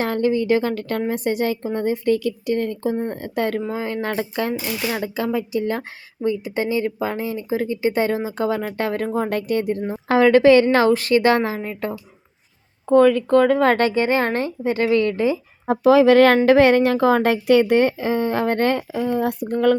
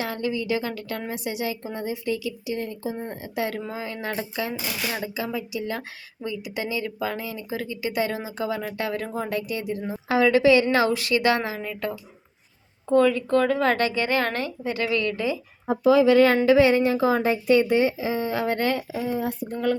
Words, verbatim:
Channel video കണ്ടിട്ടാണ് message അയക്കുന്നത്. Free കിറ്റിന് എനിക്കൊന്ന് തരുമോ, നടക്കാൻ എനിക്ക് നടക്കാൻ പറ്റില്ല, വീട്ടിൽ തന്നെ ഇരിപ്പാണ്, എനിക്കൊരു കിറ്റ് തരുമെന്നൊക്കെ പറഞ്ഞിട്ട് അവരും കോൺടാക്റ്റ് ചെയ്തിരുന്നു. അവരുടെ പേര് നൗഷിത എന്നാണ് കേട്ടോ. കോഴിക്കോട് വടകരയാണ് ഇവരുടെ വീട്. അപ്പോൾ ഇവർ രണ്ടുപേരും ഞാൻ കോൺടാക്റ്റ് ചെയ്ത് അവരെ അസുഖങ്ങളും